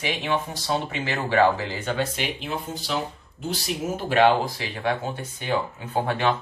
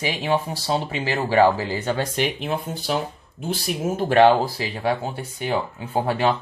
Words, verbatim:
ser em uma função do primeiro grau, beleza? Vai ser em uma função do segundo grau, ou seja, vai acontecer ó, em forma de uma